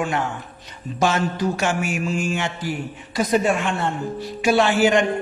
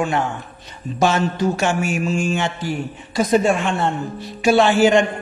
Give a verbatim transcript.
Bantu kami mengingati kesederhanaan kelahiran